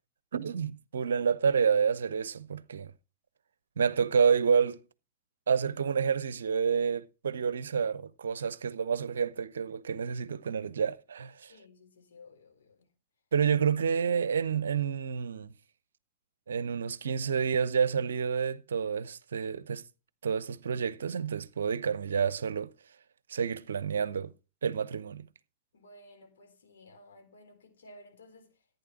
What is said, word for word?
full en la tarea de hacer eso, porque me ha tocado igual hacer como un ejercicio de priorizar cosas, que es lo más urgente, que es lo que necesito tener ya. Sí, sí, sí, sí, obvio, obvio, obvio. Pero yo creo que en, en, en unos quince días ya he salido de todo este, de est- todos estos proyectos, entonces puedo dedicarme ya a solo seguir planeando el matrimonio. Bueno, pues sí, ay, bueno, qué chévere. Entonces,